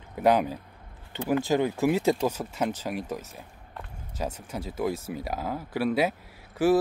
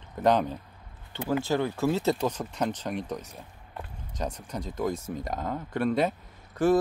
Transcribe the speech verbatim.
그 다음에 두 번째로 그 밑에 또 석탄청이 또 있어요. 자, 석탄청이 또 있습니다. 그런데 그